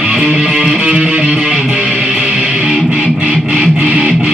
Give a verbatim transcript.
(no speech)